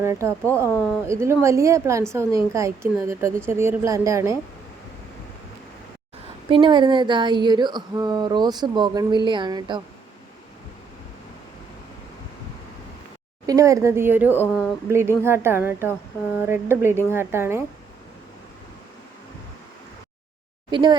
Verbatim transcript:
കേട്ടോ. അപ്പോൾ ഇതിലും വലിയ പ്ലാന്റ്സ് ആവും നിങ്ങൾക്ക് അയക്കുന്നത് കേട്ടോ. ഇത് ചെറിയൊരു പ്ലാന്റ് ആണ്. പിന്നെ വരുന്നത് ഇതാ ഈ ഒരു റോസ് ബോഗൺവില്ലയാണ് കേട്ടോ. പിന്നെ വരുന്നത് ഈ ഒരു ബ്ലീഡിങ് ഹാർട്ടാണ് കേട്ടോ. Red bleeding ഹാർട്ടാണ്. പിന്നെ